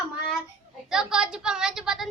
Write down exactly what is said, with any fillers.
Amat. So, kau Jepang aja cepetan.